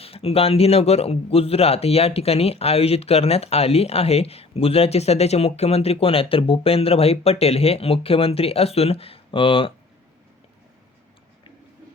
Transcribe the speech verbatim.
गांधीनगर गुजरात या ठिकाणी आयोजित करण्यात आली आहे. गुजरातचे सध्याचे मुख्यमंत्री कोण आहेत तर भूपेंद्रभाई पटेल हे मुख्यमंत्री असून